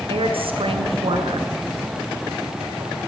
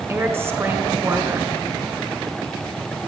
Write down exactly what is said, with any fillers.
Let's clean this water.